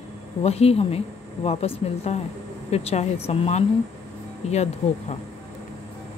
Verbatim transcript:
वही हमें वापस मिलता है, फिर चाहे सम्मान हो या धोखा।